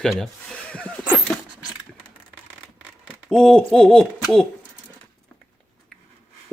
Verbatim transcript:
그 아니야? 오, 오, 오, 오.